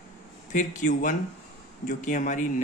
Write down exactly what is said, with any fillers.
फिर Q one जो कि हमारी